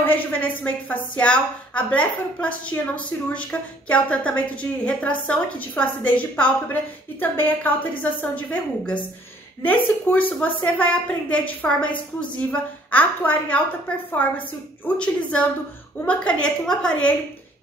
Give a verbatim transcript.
O rejuvenescimento facial, a blefaroplastia não cirúrgica, que é o tratamento de retração aqui de flacidez de pálpebra e também a cauterização de verrugas. Nesse curso você vai aprender de forma exclusiva a atuar em alta performance utilizando uma caneta, um aparelho